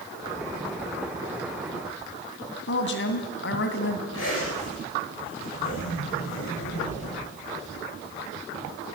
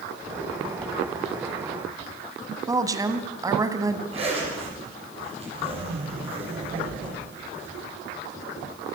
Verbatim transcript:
Well, Jim, I recommend